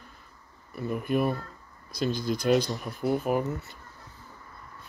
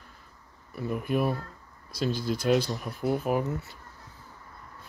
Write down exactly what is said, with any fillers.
Und auch hier sind die Details noch hervorragend.